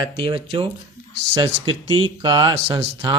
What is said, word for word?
आती है बच्चों, संस्कृति का संस्थान